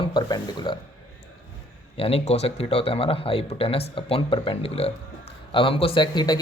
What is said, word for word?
Perpendicular, यानी cosec theta होता है हमारा हाइपोटेनस अपॉन परपेंडिकुलर। अब हमको सेक थीटा की